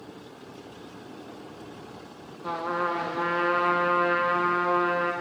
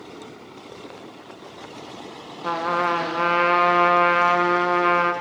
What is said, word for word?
(no speech)